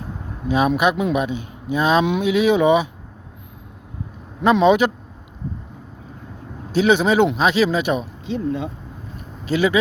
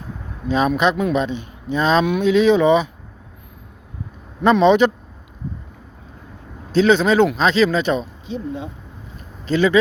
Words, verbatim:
ยามคักมึงบัดนี่ยามอีหลีอยู่หรอน้ำเหมาจะกินลึกใช่ไหมลุงหาขี้มนะเจ้าขี้มแล้วกินลึก